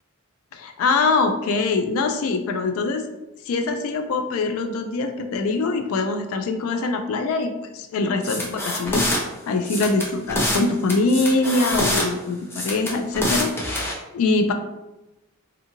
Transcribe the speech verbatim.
Ah, okey. No, sí, pero entonces, si es así, yo puedo pedir los dos días que te digo y podemos estar cinco días en la playa y, pues, el resto de las vacaciones ahí sí las disfrutas con tu familia o con con tu pareja, etcétera. Y pa